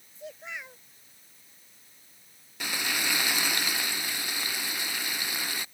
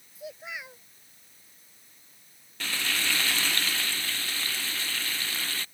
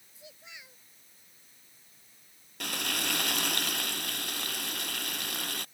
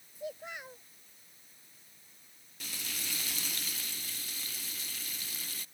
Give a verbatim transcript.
C'est quoi?